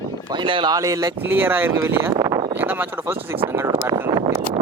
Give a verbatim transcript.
Final ஆள் இல்லை, கிளியராக இருக்குது வெளியே. எந்த மேட்சோட ஃபர்ஸ்ட் சிக்ஸ் எங்களோட பேட்ஸ்மேன் இருக்குது.